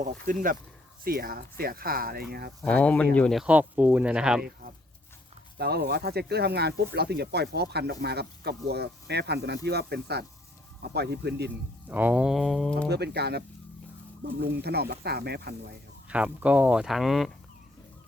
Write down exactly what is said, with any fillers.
ขึ้นแบบเสียเสียขาอะไรเงี้ยครับอ๋อมันอยู่ในคอกปูนนะครับใช่ครับเราก็บอกว่าถ้าเช็คเกอร์ทำงานปุ๊บเราถึงจะปล่อยพ่อพันธุ์ออกมากับกับวัวแม่พันธุ์ตัวนั้นที่ว่าเป็นสัตว์มาปล่อยที่พื้นดินอ๋อเพื่อเป็นการแบบบำรุงถนอมรักษาแม่พันธุ์ไว้ครับครับก็ทั้ง